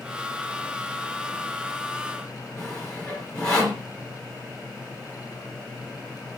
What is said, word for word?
(no speech)